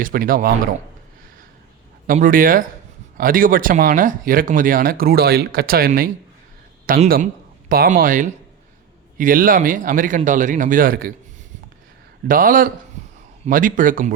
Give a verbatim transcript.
Base பண்ணி தான் வாங்குகிறோம். நம்மளுடைய அதிகபட்சமான இறக்குமதியான க்ரூட் ஆயில், கச்சா எண்ணெய், தங்கம், பாம் ஆயில், இது எல்லாமே அமெரிக்கன் டாலரை நம்பி தான் இருக்குது. டாலர் மதிப்பிழக்கும்